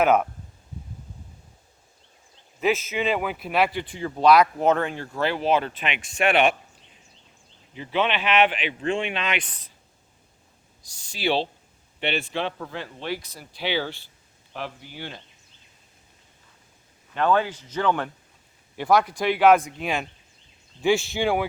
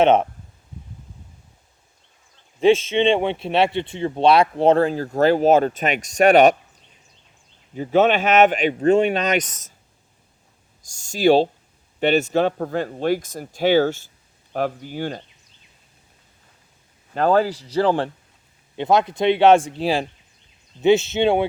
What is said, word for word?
setup. This unit, when connected to your black water and your gray water tank setup, you're going to have a really nice seal that is going to prevent leaks and tears of the unit. Now, ladies and gentlemen, if I could tell you guys again, this unit, when